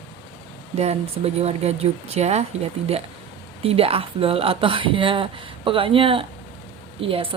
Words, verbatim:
Dan sebagai warga Jogja ya tidak tidak afdol atau ya pokoknya ya